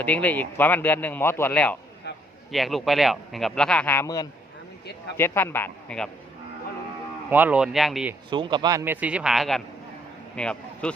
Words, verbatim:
ติ้งเลยอีกประมาณเดือนหนึ่งหมอตรวจแล้วแยกลูกไปแล้วนะครับราคาห้าหมื่นเจ็ดพันบาทนะครับหัวโลนย่างดีสูงกับประมาณเมตรสี่สิบห้ากันนี่ครับ